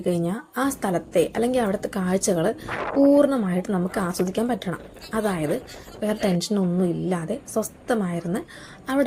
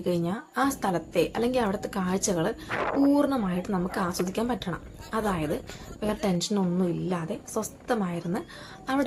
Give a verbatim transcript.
കഴിഞ്ഞാൽ ആ സ്ഥലത്തെ അല്ലെങ്കിൽ അവിടുത്തെ കാഴ്ചകൾ പൂർണ്ണമായിട്ട് നമുക്ക് ആസ്വദിക്കാൻ പറ്റണം. അതായത് വേറെ ടെൻഷനൊന്നും ഇല്ലാതെ സ്വസ്ഥമായിരുന്ന് അവിടെ